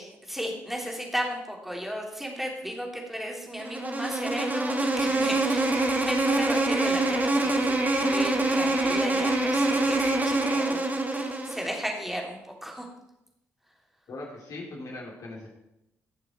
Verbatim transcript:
Sí, necesitaba un poco. Yo siempre digo que tú eres mi amigo más sereno porque me, me dice lo que de la gente se deja guiar un poco. Claro que sí, pues mira lo que necesito.